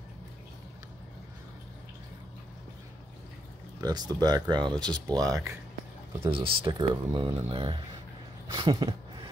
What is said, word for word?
That's the background. It's just black, but there's a sticker of the moon in there.